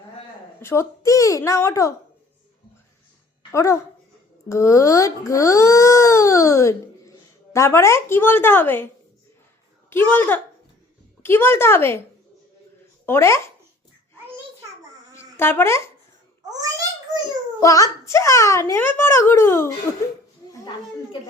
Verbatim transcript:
সত্যি না? ওঠো ওঠো, গুড গুড। তারপরে কি বলতে হবে? কি বলতে কি বলতে হবে? ওরে, তারপরে আচ্ছা নেমে পড়ো গুরু।